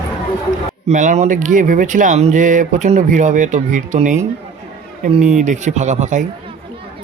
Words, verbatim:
মেলার মধ্যে গিয়ে ভেবেছিলাম যে প্রচণ্ড ভিড় হবে, তো ভিড় তো নেই, এমনি দেখছি ফাঁকা ফাঁকাই।